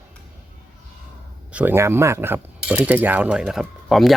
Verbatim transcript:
สวยงามมากนะครับตัวที่จะยาวหน่อยนะครับความยาว